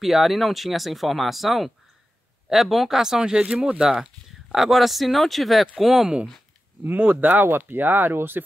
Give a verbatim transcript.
piara e não tinha essa informação, é bom caçar um jeito de mudar. Agora, se não tiver como mudar o apiário, ou se